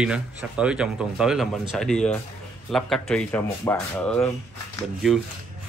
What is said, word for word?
nữa. Sắp tới trong tuần tới là mình sẽ đi lắp cách tri cho một bạn ở Bình Dương.